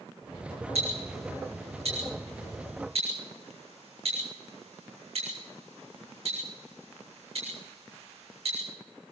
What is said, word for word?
(no speech)